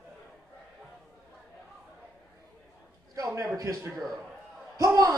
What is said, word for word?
It's called Never Kissed a Girl. Come on!